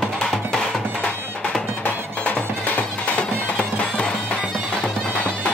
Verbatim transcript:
(no speech)